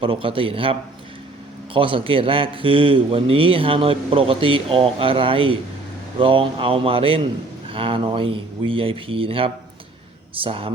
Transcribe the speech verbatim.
ปกตินะครับข้อสังเกตแรกคือวันนี้ฮานอยปกติออกอะไรลองเอามาเล่นฮานอย วี ไอ พี นะครับสาม